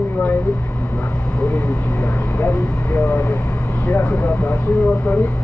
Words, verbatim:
前に今、オレンジが左側で、白くなった足元に